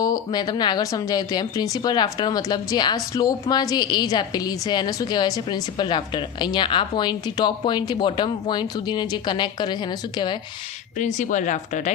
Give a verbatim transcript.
તો મેં તમને આગળ સમજાવ્યું હતું એમ પ્રિન્સિપલ રાફ્ટર મતલબ જે આ સ્લોપમાં જે એજ આપેલી છે એને શું કહેવાય છે? પ્રિન્સિપલ રાફ્ટર. અહીંયા આ પોઈન્ટથી ટોપ પોઈન્ટથી બોટમ પોઈન્ટ સુધીને જે કનેક્ટ કરે છે એને શું કહેવાય? પ્રિન્સિપલ રાફ્ટર. રાઈટ.